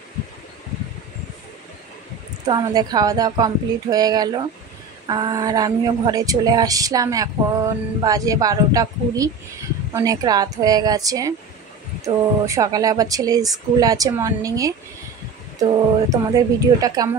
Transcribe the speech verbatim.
তো আমাদের খাওয়া দাওয়া কমপ্লিট হয়ে গেল, আর আমিও ঘরে চলে আসলাম। এখন বাজে বারোটা কুড়ি, অনেক রাত হয়ে গেছে। তো সকালে আবার ছেলে স্কুল আছে মর্নিংয়ে। তো তোমাদের ভিডিওটা কেমন